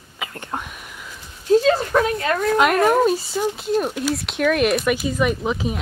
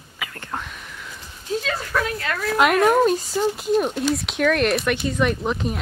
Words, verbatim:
There we go. He's just running everywhere. I know, he's so cute. He's curious, like he's like looking at